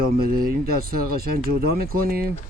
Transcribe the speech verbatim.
آمده این دسته رو قشنگ جدا میکنیم.